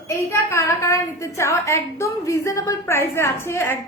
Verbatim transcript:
এইটা কারা কারা নিতে চাও, একদম রিজনেবল প্রাইসে আছে।